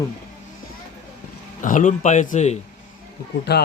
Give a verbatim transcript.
हलून पाहायचंय कुठं